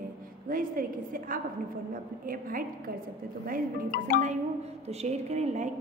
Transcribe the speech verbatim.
तो इस तरीके से आप अपने फ़ोन में अपनी ऐप हाइड कर सकते हैं। तो गाइस वीडियो पसंद आई हो तो शेयर करें, लाइक